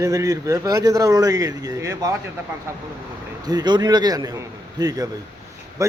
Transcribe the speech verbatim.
ਵੀਹ ਰੁਪਏ ਪਹਿਲਾਂ ਜਿੰਦਰਾ ਨੂੰ ਲੈ ਕੇ ਗਏ ਸੀਗੇ ਇਹ ਬਾਅਦ ਚ ਤਾਂ ਪੰਜ ਸੱਤ ਸੌ ਰੁਪਏ ਠੀਕ ਹੈ ਉਹ ਨਹੀਂ ਲੈ ਕੇ ਜਾਂਦੇ ਹੋ ਠੀਕ ਹੈ ਬਾਈ